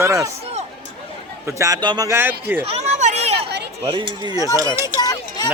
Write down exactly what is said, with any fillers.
સરસ તો ચા તો આમાં ગાયબ છે ભરી દીધી છે સરસ